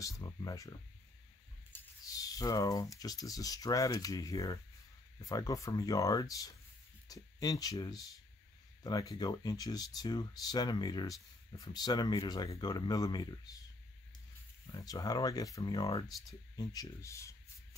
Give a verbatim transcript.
system of measure. So just as a strategy here, if I go from yards to inches, then I could go inches to centimeters, and from centimeters I could go to millimeters. All right, so how do I get from yards to inches?